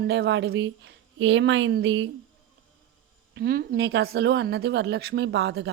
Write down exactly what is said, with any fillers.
ఉండేవాడివి, ఏమైంది నీకు అసలు అన్నది వరలక్ష్మి బాధగా.